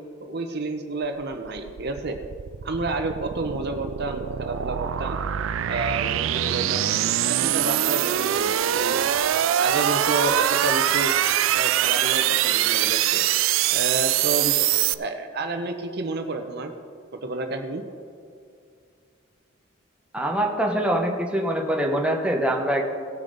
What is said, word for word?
ওই ফিলিংস গুলো এখন আর নাই, ঠিক আছে? আমরা আগে কত মজা করতাম, খেলাধুলা করতাম, আগের মতো তো। আর এমনি কি কি মনে পড়ে তোমার ছোটবেলার কাহিনী? আমার তো আসলে অনেক কিছুই মনে পড়ে। মনে আছে যে আমরা